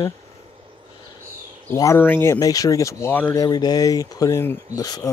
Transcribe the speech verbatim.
Watering it, make sure it gets watered every day. Put in the uh,